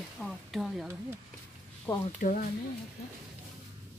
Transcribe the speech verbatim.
Odol ya Allah ya. Kok odol aneh.